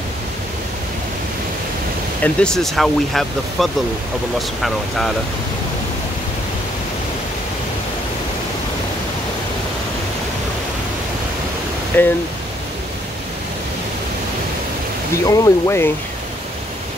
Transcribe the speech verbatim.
And this is how we have the fadl of Allah subhanahu wa ta'ala. And the only way